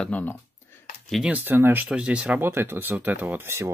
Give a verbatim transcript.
одно но. Единственное, что здесь работает из вот этого вот всего,